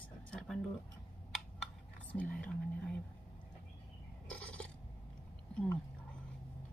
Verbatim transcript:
Sarapan dulu. Bismillahirrahmanirrahim. Hmm.